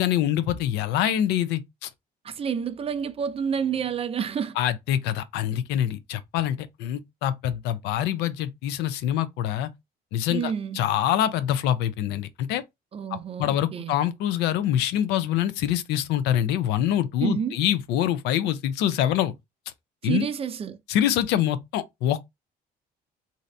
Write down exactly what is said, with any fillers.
గాని ఉండిపోతే ఎలా అండి ఇది? అసలెందుకు లొంగిపోతుందండి అలాగా? అదే కదా! అందుకేనండి. చెప్పాలంటే అంత పెద్ద భారీ బడ్జెట్ తీసిన సినిమా కూడా నిజంగా హ్మ్. చాలా పెద్ద ఫ్లాప్ అయిపోయిందండి. అంటే ఓహో! అప్పటి వరకు ఓకే. 'టామ్ క్రూజ్' గారు 'మిషన్ ఇంపాసిబుల్' అని సీరీస్ తీస్తూ ఉంటారండి. వన్, టూ, హుహు. Three, four, five, six, seven in సీరీసెస్. సీరీసొచ్చాయి మొత్తం. ఒక్